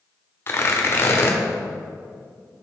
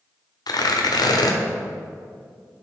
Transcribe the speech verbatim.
(no speech)